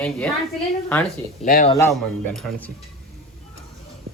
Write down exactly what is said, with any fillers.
હાણસી લે લાવ મન બેન હાણસી